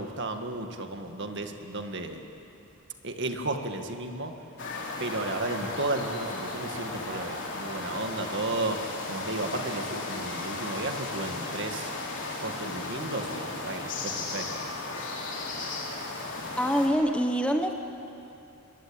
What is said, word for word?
gustaba mucho, como donde, es, donde el hostel en sí mismo, pero la verdad en todas las presentaciones siempre fue muy buena onda, todo, como te digo, aparte en el, en el último viaje estuve en tres hostels distintos y fue perfecto. Ah, bien, ¿y dónde